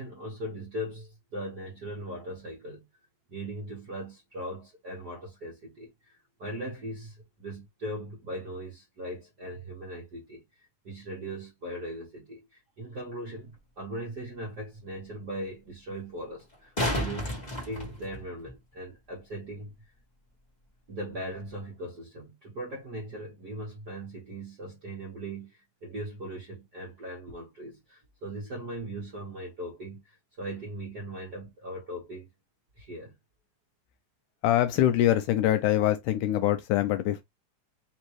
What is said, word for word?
Also disturbs the natural water cycle, leading to floods, droughts, and water scarcity. Wildlife is disturbed by noise, lights, and human activity, which reduce biodiversity. In conclusion, urbanization affects nature by destroying forests, polluting the environment, and upsetting the balance of ecosystem. To protect nature, we must plan cities sustainably, reduce pollution, and plant more trees. So these are my views on my topic. So I think we can wind up our topic here. Uh, absolutely, you are saying right. I was thinking about Sam, but bef-